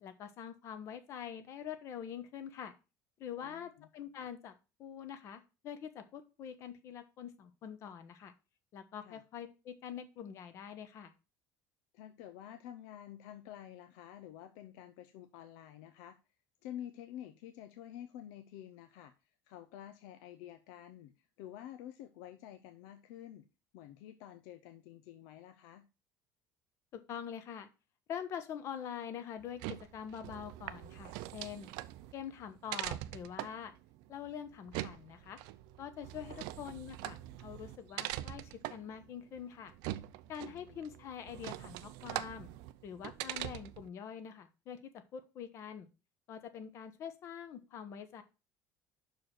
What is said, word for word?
แล้วก็สร้างความไว้ใจได้รวดเร็วยิ่งขึ้นค่ะหรืออืว่าจะเป็นมการจับคู่นะคะเพื่อที่จะพูดคุยกันทีละคนสองคนก่อนนะคะแล้วก็ค่อยค่ะๆคุยกันในกลุ่มใหญ่ได้เลยค่ะ ถ้าเกิดว่าทำงานทางไกลล่ะคะหรือว่าเป็นการประชุมออนไลน์นะคะจะมีเทคนิคที่จะช่วยให้คนในทีมนะคะเขากล้าแชร์ไอเดียกันหรือว่ารู้สึกไว้ใจกันมากขึ้นเหมือนที่ตอนเจอกันจริงๆไหมล่ะคะถูกต้องเลยค่ะเริ่มประชุมออนไลน์นะคะด้วยกิจกรรมเบาๆก่อนค่ะเช่นเกมถามตอบหรือว่าเล่าเรื่องขำขันนะคะก็จะช่วยให้ทุกคนนะคะเขารู้สึกว่าใกล้ชิดกันมากยิ่งขึ้นค่ะการให้พิมพ์แชร์ไอเดียผ่านข้อความหรือว่าการแบ่งกลุ่มย่อยนะคะเพื่อที่จะพูดคุยกันก็จะเป็นการช่วยสร้างความไว้ใจ